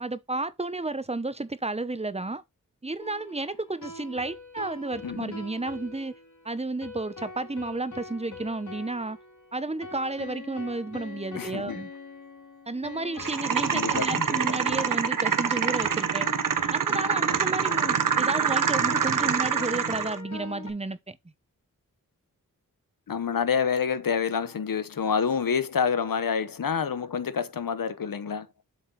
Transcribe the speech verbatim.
அத பார்த்தோனே வர சந்தோஷத்துக்கு அளவு இல்ல தான். இருந்தாலும் எனக்கு கொஞ்சம் சி லைட்டா வந்து வருத்தமா இருக்கும். ஏன்னா வந்து அது வந்து இப்போ ஒரு சப்பாத்தி மாவுலாம் பெசஞ்சு வைக்கிறோம் அப்டின்னா, அத வந்து காலையில வரைக்கும் நம்ம இது பண்ண முடியாது இல்லையா? அந்த மாரி விஷயங்கள் நீங்க கொஞ்ச நேரத்துக்கு முன்னாடியே அத வந்து பெசஞ்சு ஊற வச்சிருப்பேன். அதனால அந்த மாரி ஏதாவது வாங்கிட்டு வரும்போது கொஞ்சம் முன்னாடி சொல்லிறக்கூடாதா? அப்படிங்கிற மாதிரி நெனப்பேன். நம்ம நெறைய வேலைகள் தேவையில்லாம செஞ்சு வச்சுட்டோம். அதுவும் வேஸ்ட் ஆகுற மாரி ஆயிடுச்சுன்னா, அது ரொம்ப கொஞ்சம் கஷ்டமா தான் இருக்கும் இல்லைங்களா?